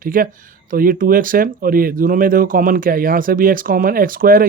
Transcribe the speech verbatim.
ठीक है। तो ये टू एक्स है और ये दोनों में देखो कॉमन क्या है, यहाँ से भी एक्स कॉमन, एक्स स्क्वायर है,